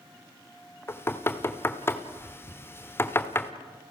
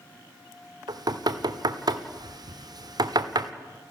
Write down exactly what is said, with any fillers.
(no speech)